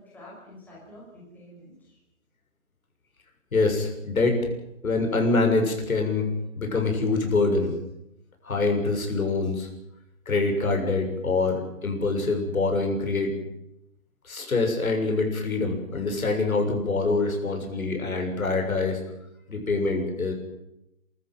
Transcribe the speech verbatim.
trapped in cycle of repayment. Yes, debt, when unmanaged, can become a huge burden. High interest loans, credit card debt, or impulsive borrowing create stress and limit freedom. Understanding how to borrow responsibly and prioritize repayment is